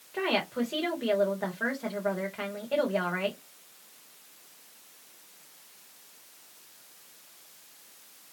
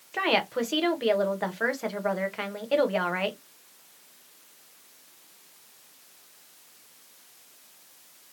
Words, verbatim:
Dry up, Pussy, don't be a little duffer, said her brother kindly. It'll be all right.